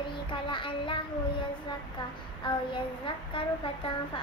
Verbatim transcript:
شريك له أن له يزكى أو يذكر فتنفعه